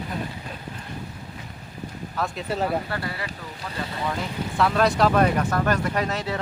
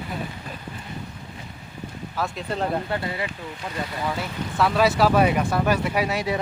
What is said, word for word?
आज कैसे लगा? डायरेक्ट ऊपर जाता है। मॉर्निंग सनराइज कब आएगा? सनराइज दिखाई नहीं दे रहा।